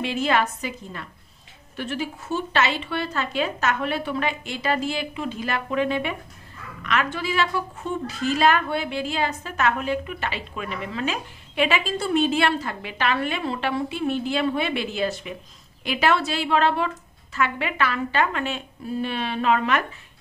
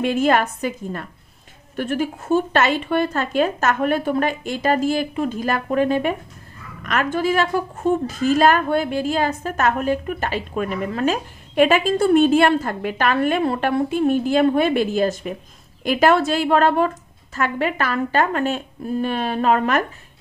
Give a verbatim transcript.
বেরিয়ে আসছে কিনা। তো যদি খুব টাইট হয়ে থাকে তাহলে তোমরা এটা দিয়ে একটু ঢিলা করে নেবে, আর যদি দেখো খুব ঢিলা হয়ে বেরিয়ে আসছে তাহলে একটু টাইট করে নেবে। মানে এটা কিন্তু মিডিয়াম থাকবে, টানলে মোটামুটি মিডিয়াম হয়ে বেরিয়ে আসবে। এটাও যেই বরাবর থাকবে টানটা, মানে নর্মাল,